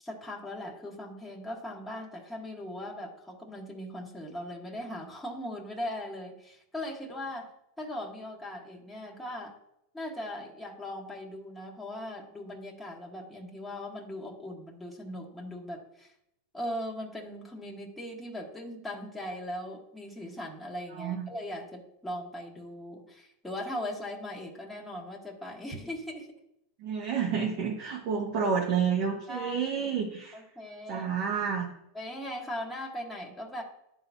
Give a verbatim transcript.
สักพักแล้วแหละ คือฟังเพลงก็ฟังบ้าง แต่แค่ไม่รู้ว่าแบบเขากำลังจะมีคอนเสิร์ต เราเลยไม่ได้หา ข้อมูล ไม่ได้อะไรเลย ก็เลยคิดว่า ถ้าเกิดว่ามีโอกาสอีกเนี่ย ก็น่าจะอยากลองไปดูนะ เพราะว่าดูบรรยากาศแล้วแบบอย่างที่ว่าว่ามันดูอบอุ่น มันดูสนุก มันดูแบบ เออ มันเป็น คอมมิวนิตี ที่แบบตื้นตันใจ แล้วมีสีสัน อะไรอย่างเงี้ย ก็เลยอยากจะลองไปดู หรือว่าถ้า Westlife มาอีกก็แน่นอนว่าจะไป เออ วงโปรดเลย โอเค ใช่ โอเค จ้ะ ไว้ยังไงคราวหน้าไปไหนก็แบบ